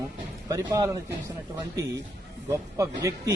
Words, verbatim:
పరిపాలన చేసినటువంటి గొప్ప వ్యక్తి.